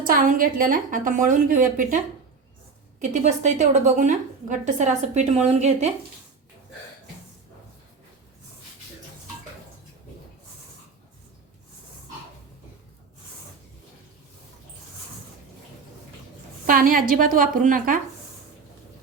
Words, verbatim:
चाळून घेतलेलं आहे. आता मळून घेऊया पीठ. किती बसतंय तेवढं बघू ना. घट्टसर असं पीठ मळून घेते. पाणी अजिबात वापरू नका.